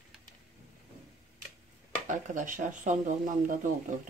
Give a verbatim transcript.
Arkadaşlar son dolmamda doldurdum.